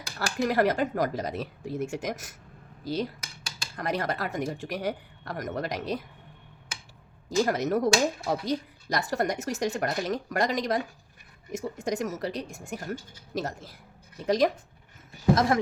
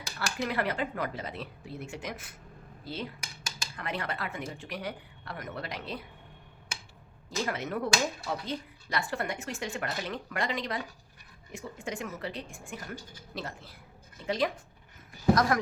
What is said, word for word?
आखिर में हम यहाँ पर नॉट भी लगा देंगे। तो ये देख सकते हैं ये हमारे यहाँ पर आठ फंदे कट चुके हैं। अब हम नौवा कटाएंगे। ये हमारे नौ हो गए। और ये लास्ट का फंदा, इसको इस तरह से बड़ा कर लेंगे। बड़ा करने के बाद इसको इस तरह से मूव करके इसमें से हम निकाल देंगे। निकल गया। अब हम